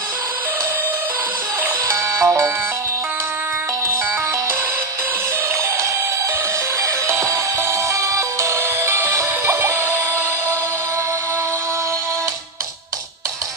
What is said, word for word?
(no speech)